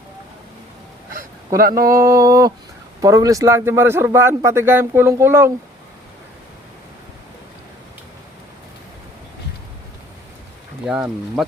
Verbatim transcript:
Kuna no parubilis lang ti mareserbaan pati gayam kulong-kulong. Yan,